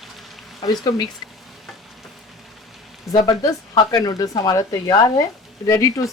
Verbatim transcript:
अब इसको मिक्स। ज़बरदस्त हाक्का नूडल्स हमारा तैयार है, रेडी टू